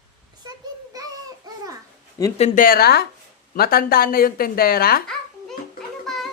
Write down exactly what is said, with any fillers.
Sa tindera. Yung tindera? Matandaan na yung tindera? Ah,